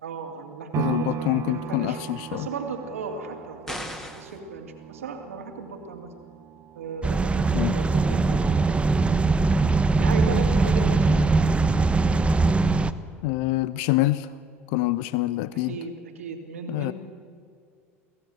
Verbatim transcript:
آه، لحمة كده البط البط ممكن تكون ماشي، أحسن بس شوية. برضك آه حتى السوري ماشي، بس أنا أنا بحب البط عامة. آه، مم. حاجة تانية بتحبها؟ آه، البشاميل، مكرونة البشاميل أكيد. أكيد أكيد من من